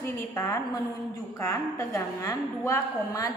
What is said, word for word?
linitan menunjukkan tegangan dua koma